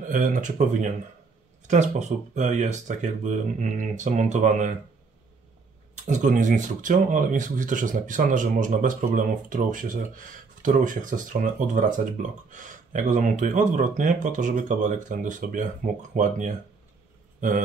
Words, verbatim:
Znaczy powinien. W ten sposób jest tak jakby zamontowany zgodnie z instrukcją, ale w instrukcji też jest napisane, że można bez problemu, w którą się, w którą się chce stronę, odwracać blok. Ja go zamontuję odwrotnie, po to, żeby kabelek tędy sobie mógł ładnie